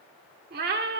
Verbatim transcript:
Ah!